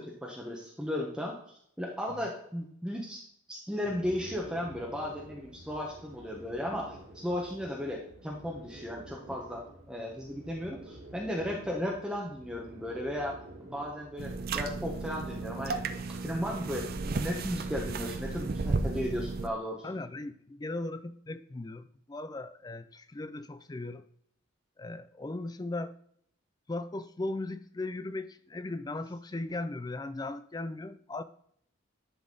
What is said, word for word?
tek başına böyle sıkılıyorum falan. Böyle Hı hı. arada müzik stillerim değişiyor falan böyle. Bazen ne bileyim slow açtığım oluyor böyle ama slow açınca da böyle tempom düşüyor. Yani çok fazla e, hızlı gidemiyorum. Ben de rap, rap falan dinliyorum böyle veya bazen böyle biraz pop falan dinliyorum. Hani senin var mı böyle ne tür müzikler dinliyorsun? Ne tür müzik tercih ediyorsun daha doğrusu? Kanka ben genel olarak hep rap dinliyorum. Bu arada e, türküleri de çok seviyorum. E, onun dışında kulakta slow müzikle yürümek ne bileyim bana çok şey gelmiyor böyle hani cazip gelmiyor. Abi